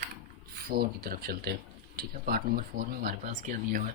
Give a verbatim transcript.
Four की तरफ चलते हैं। ठीक है, पार्ट नंबर फोर में हमारे पास क्या दिया हुआ है,